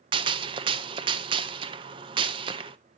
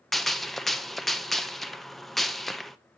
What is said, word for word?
(no speech)